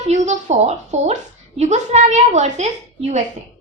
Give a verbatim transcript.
of use of force, Yugoslavia versus U S A.